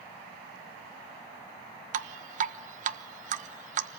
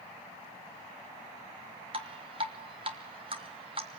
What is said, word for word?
(no speech)